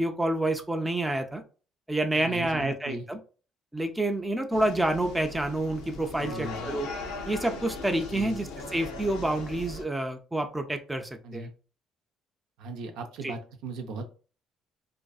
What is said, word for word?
Video call, voice call नहीं आया था या नया-नया आया था जी। एकदम। लेकिन यू नो थोड़ा जानो-पहचानो, उनकी प्रोफ़ाइल चेक करो, ये सब कुछ तरीके हैं जिससे सेफ्टी और बाउंड्रीज़ अ, को आप प्रोटेक्ट कर हाँ सकते जी। हैं। हाँ जी, आपसे जी। बात करके मुझे बहुत